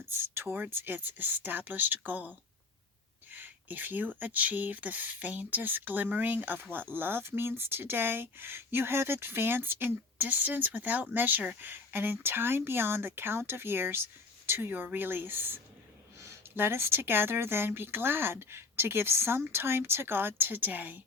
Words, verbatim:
advance towards its established goal. If you achieve the faintest glimmering of what love means today, you have advanced in distance without measure and in time beyond the count of years to your release. Let us together then be glad to give some time to God today